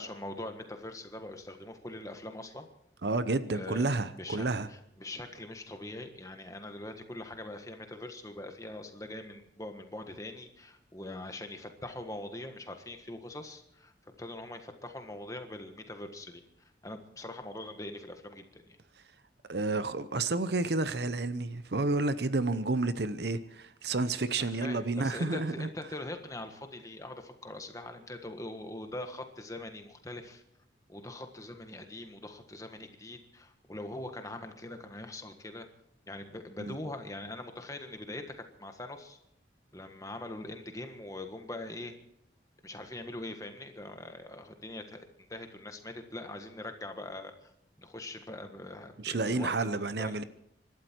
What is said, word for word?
عشان موضوع الميتافيرس ده بقوا يستخدموه في كل الافلام اصلا اه جدا، آه، كلها بشكل كلها بشكل مش طبيعي. يعني انا دلوقتي كل حاجه بقى فيها ميتافيرس، وبقى فيها اصل ده جاي من بعد من بعد تاني، وعشان يفتحوا مواضيع مش عارفين يكتبوا قصص، فابتدوا ان هم يفتحوا المواضيع بالميتافيرس دي. انا بصراحه الموضوع ده ضايقني في الافلام جدا يعني. آه، خ- اصل هو كده كده خيال علمي، فهو بيقول لك ايه ده من جملة الايه الساينس فيكشن، انا يلا فاهم، بينا. بس انت انت ترهقني على الفاضي ليه؟ اقعد افكر اصل ده عالم تالت، و- و- وده خط زمني مختلف، وده خط زمني قديم، وده خط زمني جديد، ولو هو كان عمل كده كان هيحصل كده. يعني ب- بدوها. يعني انا متخيل ان بدايتها كانت مع ثانوس لما عملوا الاند جيم، وجم بقى ايه مش عارفين يعملوا ايه، فاهمني؟ ده الدنيا ت- انتهت والناس ماتت، لا عايزين نرجع بقى، نخش بقى ب- مش ب- لاقيين بوقت حل بقى، نعمل مختلف. ايه؟